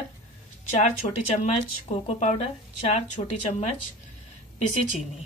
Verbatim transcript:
चार छोटी चम्मच कोको पाउडर, चार छोटी चम्मच पिसी चीनी।